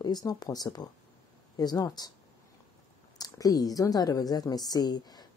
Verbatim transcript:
It's not possible. It's not. Please, don't out of excitement say